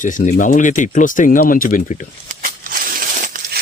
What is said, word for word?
వచ్చేసింది. మామూలుగా అయితే ఇట్లా వస్తే ఇంకా మంచి బెనిఫిట్.